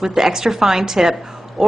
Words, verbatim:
with the extra fine tip,